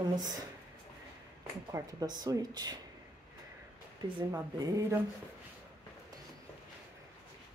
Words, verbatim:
Estamos no quarto da suíte, piso em madeira.